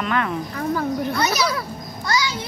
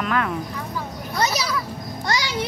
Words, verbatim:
Mang. Ang mang.